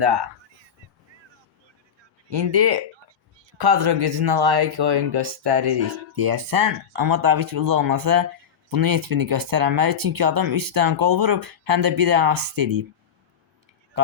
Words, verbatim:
Da. İndi kadro gücünə layiq oyun göstəririk deyəsən, amma David Villa olmasa bunu heç birini göstərəməli, çünki adam üç dənə qol vurub, həm də bir dənə asist edib.